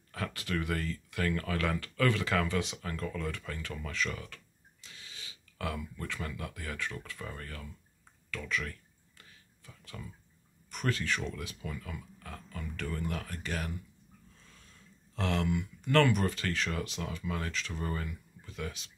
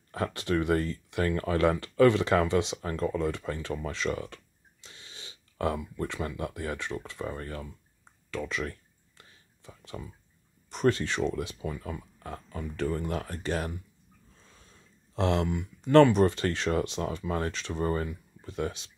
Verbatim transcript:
had to do the thing, I leant over the canvas and got a load of paint on my shirt, um, which meant that the edge looked very um, dodgy. In fact, I'm pretty sure at this point I'm, I'm doing that again. Um, number of t-shirts that I've managed to ruin with this,